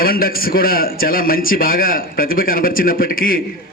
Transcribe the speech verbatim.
seven ducks కూడా చాలా మంచి బాగా ప్రతిభ కనబరిచినప్పటికీ